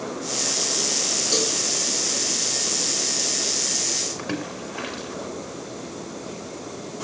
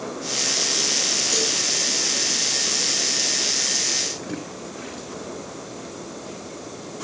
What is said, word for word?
(no speech)